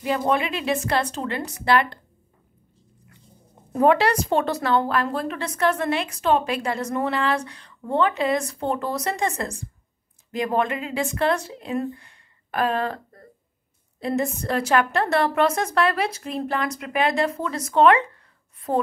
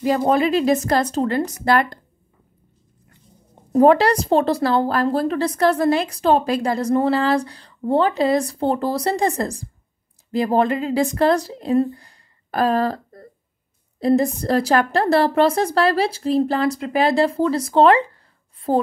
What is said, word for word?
we have already discussed, students, that what is photosynthesis. Now I'm going to discuss the next topic, that is known as what is photosynthesis. We have already discussed in uh, in this uh, chapter the process by which green plants prepare their food is called photosynthesis.